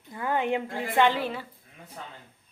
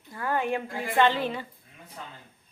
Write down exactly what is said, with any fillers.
हाँ एम चालू आहे ना.